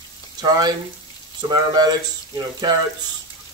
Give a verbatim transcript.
thyme, some aromatics, you know, carrots,